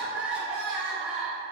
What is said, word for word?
(no speech)